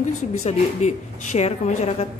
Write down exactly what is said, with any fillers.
Mungkin bisa di, di share ke masyarakat